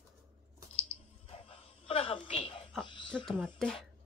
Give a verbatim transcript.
ほらハッピー。あ、ちょっと待って。